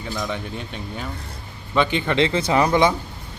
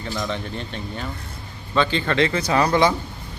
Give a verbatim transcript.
ਨਾੜਾਂ ਜਿਹੜੀਆਂ ਚੰਗੀਆਂ। ਬਾਕੀ ਖੜੇ ਕੋਈ ਸਾਂਭ ਲਾ